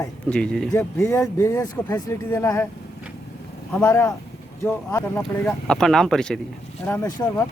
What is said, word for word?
जी जी जब बिजनेस को फैसिलिटी देना है, हमारा जो करना पड़ेगा। आपका नाम परिचय दीजिए। रामेश्वर भट्ट।